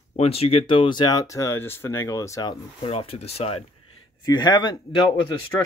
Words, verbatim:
Once you get those out, uh, just finagle this out and put it off to the side. If you haven't dealt with a stress